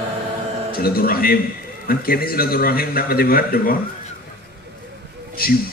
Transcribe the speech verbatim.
Silaturahim. Kan kene silaturahim tak pati-pati apa?